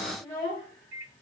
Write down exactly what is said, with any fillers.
No.